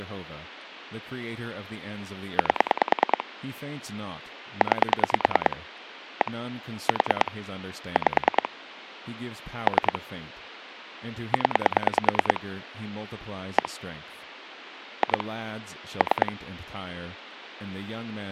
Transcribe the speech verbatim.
Jehovah, the creator of the ends of the earth. He faints not, neither does he tire. None can search out his understanding. He gives power to the faint, and to him that has no vigor he multiplies strength. The lads shall faint and tire, and the young men